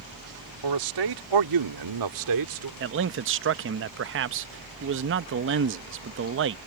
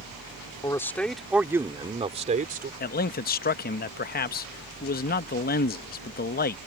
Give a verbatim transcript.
or a state or union of states. To At length it struck him that perhaps it was not the lenses, but the light